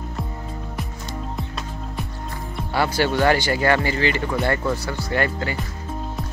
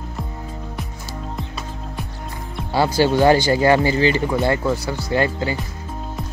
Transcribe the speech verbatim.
आपसे गुजारिश है कि आप मेरी वीडियो को लाइक और सब्सक्राइब करें।